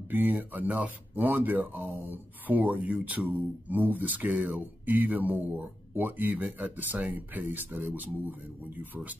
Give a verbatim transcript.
being enough on their own for you to move the scale even more or even at the same pace that it was moving when you first started.